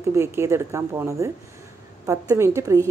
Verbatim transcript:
Bake ചെയ്തെടുക്കാൻ പോണത്. പത്ത് മിനിറ്റ് പ്രീ